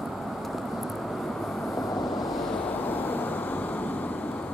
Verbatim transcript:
(no speech)